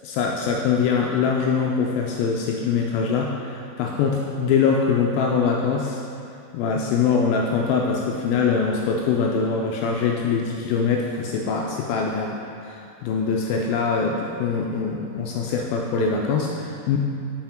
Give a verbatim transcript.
Ça ça convient largement pour faire ce ces kilométrages-là. Par contre, dès lors que l'on part en vacances, bah, c'est mort, on ne la prend pas parce qu'au final, euh, on se retrouve à devoir recharger tous les dix kilomètres et c'est pas, c'est pas agréable. Donc de ce fait-là, euh, on ne s'en sert pas pour les vacances.